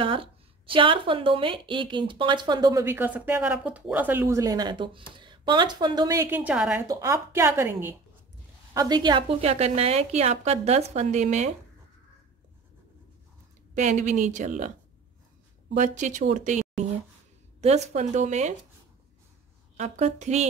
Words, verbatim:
चार चार फंदों में एक इंच, पांच फंदों में भी कर सकते हैं अगर आपको थोड़ा सा लूज लेना है तो। पांच फंदों में एक इंच आ रहा है तो आप क्या करेंगे, अब देखिए आपको क्या करना है कि आपका दस फंदे में पेन भी नहीं चल रहा, बच्चे छोड़ते ही नहीं है, दस फंदों में आपका थ्री